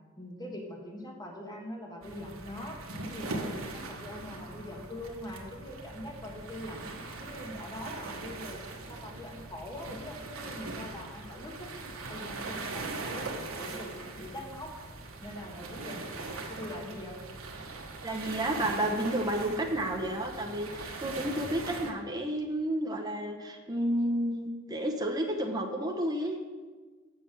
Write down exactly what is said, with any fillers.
Ừm, cái việc mà kiểm soát bà tôi ăn á là bà tôi giận đó, ví dụ bà kiểm soát bà tôi ăn là bà tôi giận tôi luôn mà, tôi cứ dẫn dắt bà tôi đi làm cái cái nhỏ đó là bà tôi về, sao bà tôi ăn khổ quá, đúng không? Cái người ta làm ăn đạo đức á, tại vì bà tôi bị đánh ốc, nên là bà tôi về, tôi làm gì vậy? Làm gì á? Bà bà bình thường bà dùng cách nào vậy đó? Tại vì tôi cũng chưa biết cách nào để gọi là ừm, để xử lý cái trường hợp của bố tôi ấy.